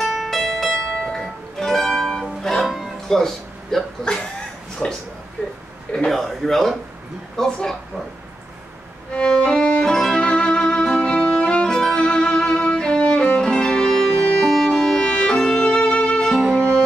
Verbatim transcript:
Okay. Now? Close. Yep, close enough. Close enough. Good. Good. You are you rolling? Mm-hmm. Oh, flat. Right.